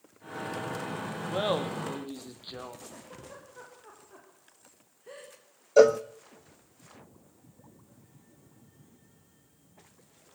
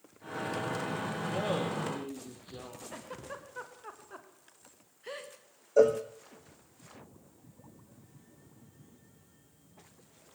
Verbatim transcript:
No, ladies and gentlemen.